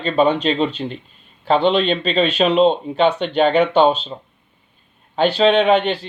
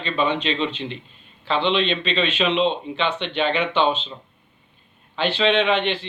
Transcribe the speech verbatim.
బలం చేకూర్చింది. కథలు ఎంపిక విషయంలో ఇంకాస్త జాగ్రత్త అవసరం. ఐశ్వర్య రాజేష్